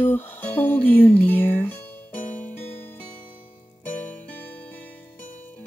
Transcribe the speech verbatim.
to hold you near.